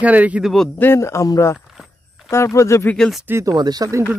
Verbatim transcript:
এখানে রেখে দেবো, দেন আমরা তারপর যে পিকেলসটি তোমাদের সাথে